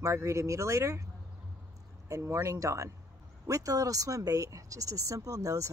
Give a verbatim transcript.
Margarita Mutilator, and Morning Dawn. With the little swim bait, just a simple nose hook.